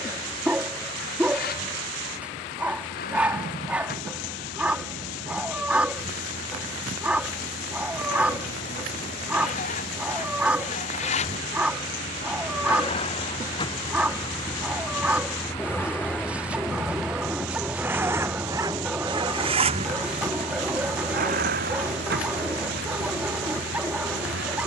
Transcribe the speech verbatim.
(no speech)